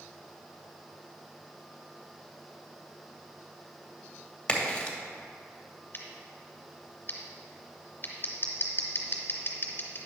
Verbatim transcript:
(no speech)